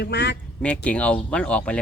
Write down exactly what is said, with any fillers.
มากแม่เก่งเอามันออกไปเลย